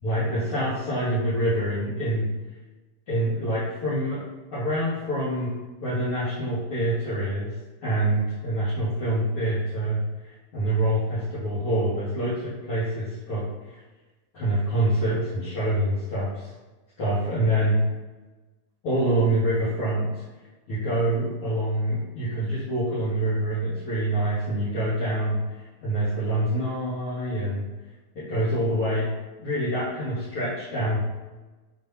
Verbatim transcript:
like the south side of the river in in in like from around from where the National Theatre is and the National Film Theatre and the Royal Festival Hall. There's loads of places for kind of concerts and shows and stuff, stuff. And then all along the riverfront, you go along, you can just walk along the river and it's really nice. And you go down and there's the London Eye and it goes all the way, really that kind of stretch down